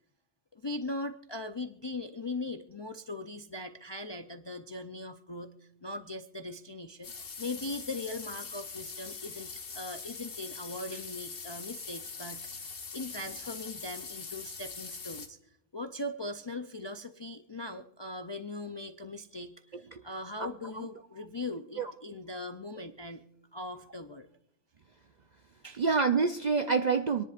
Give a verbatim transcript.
we not uh, we de- we need more stories that highlight the journey of growth, not just the destination. Maybe the real mark of wisdom isn't uh, isn't in avoiding mi- uh, mistakes, but in transforming them into stepping stones. What's your personal philosophy now? Uh, when you make a mistake, uh, how do you review it in the moment and afterward? Yeah, this tray I try to